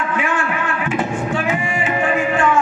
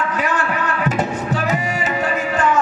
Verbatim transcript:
ज्ञान